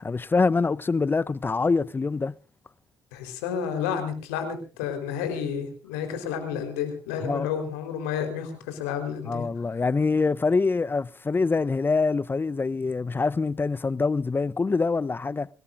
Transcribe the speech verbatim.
انا مش فاهم، انا اقسم بالله كنت هعيط في اليوم ده. تحسها لعنة لعنة نهائي نهائي كأس العالم للأندية. الأهلي اه. ملعون عمره ما ياخد كأس العالم اه للأندية. والله، يعني فريق فريق زي الهلال، وفريق زي مش عارف مين تاني، سان داونز باين كل ده ولا حاجه.